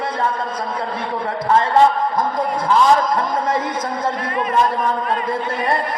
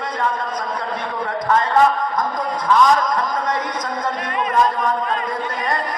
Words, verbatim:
जाकर शंकर जी को बैठाएगा। हम तो झारखंड में ही शंकर जी को विराजमान कर देते हैं।